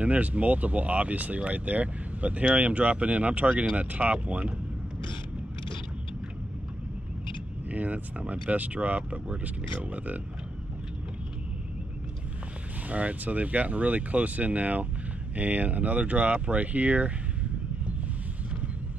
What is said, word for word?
And there's multiple obviously right there, but here I am dropping in. I'm targeting that top one. And that's not my best drop, but we're just gonna go with it. All right, so they've gotten really close in now. And another drop right here.